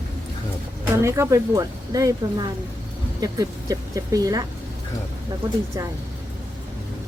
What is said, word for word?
ตอนนี้ก็ไปบวชได้ประมาณจะเกือบเจ็บเจ็ดปีแล้วเราก็ดีใจ